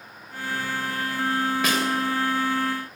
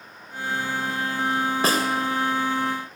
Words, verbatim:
(no speech)